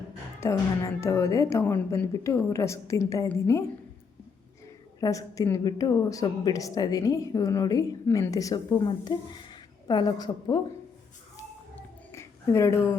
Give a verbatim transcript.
ತಗೋಣ ಅಂತ ಹೋದೆ. ತೊಗೊಂಡು ಬಂದುಬಿಟ್ಟು ರಸ್ಕ್ ತಿಂತಾಯಿದ್ದೀನಿ. ರಸ್ಕ್ ತಿಂದುಬಿಟ್ಟು ಸೊಪ್ಪು ಬಿಡಿಸ್ತಾಯಿದ್ದೀನಿ. ಇವು ನೋಡಿ ಮೆಂತ್ಯ ಸೊಪ್ಪು ಮತ್ತು ಪಾಲಕ್ ಸೊಪ್ಪು ಇವೆರಡು